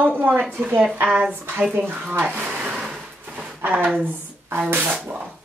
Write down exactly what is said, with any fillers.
I don't want it to get as piping hot as I would like. Well,